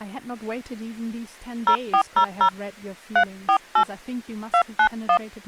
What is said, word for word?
I had not waited even these ten days could I have read your feelings, as I think you must have penetrated